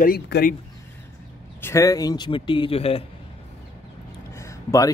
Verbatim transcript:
करीब करीब छः इंच मिट्टी जो है बारिश